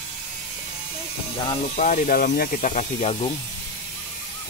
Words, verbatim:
Jangan lupa di dalamnya kita kasih jagung.